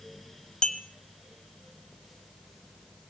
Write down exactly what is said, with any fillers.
(no speech)